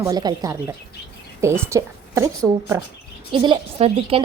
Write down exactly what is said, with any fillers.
പോലെ കഴിക്കാറുണ്ട്. ടേസ്റ്റ് അത്രയും സൂപ്പർ. ഇതിൽ ശ്രദ്ധിക്കേണ്ട